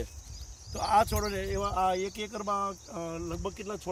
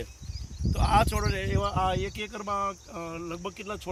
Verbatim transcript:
તો આ છોડો એવા આ એક એકરમાં લગભગ કેટલા છોડ